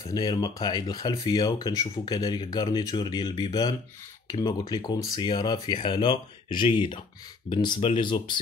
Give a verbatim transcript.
هنايا المقاعد الخلفيه، وكنشوفوا كذلك الكارنيتور ديال البيبان. كما قلت لكم السياره في حاله جيده. بالنسبه لي زوبسيون